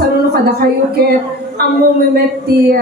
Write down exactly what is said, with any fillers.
Salonu khada khayuket ammo memetti